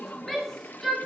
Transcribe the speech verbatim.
Mister